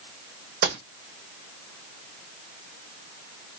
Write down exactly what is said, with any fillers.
(no speech)